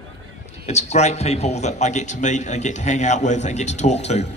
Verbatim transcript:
It's great people that I get to meet and get to hang out with and get to talk to.